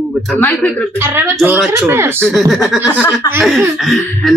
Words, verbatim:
ማይክ ይቅርብ ጆራቸው